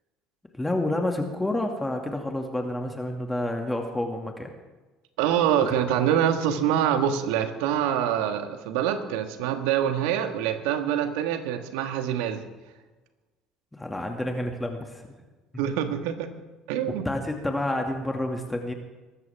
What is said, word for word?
لو لمس الكورة فكده خلاص بقى، اللي لمسها منه ده يقف هو جوه مكانه. اه كانت عندنا يا اسطى اسمها، بص لعبتها في بلد كانت اسمها بداية ونهاية، ولعبتها في بلد تانية كانت اسمها حازي مازي. لا لا، عندنا كانت لمس. وبتاع ستة بقى قاعدين بره مستنيين